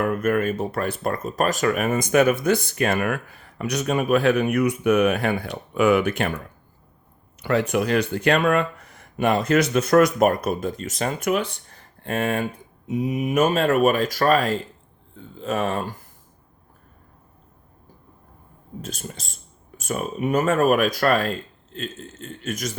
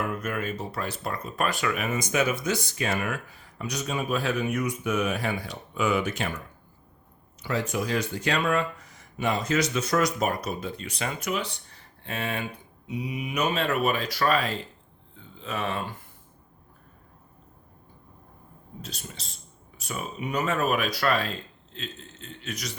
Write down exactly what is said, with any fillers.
our variable price barcode parser, and instead of this scanner, I'm just gonna go ahead and use the handheld, uh, the camera. Right, so here's the camera. Now here's the first barcode that you sent to us, and no matter what I try, um, dismiss. So no matter what I try, it, it, it just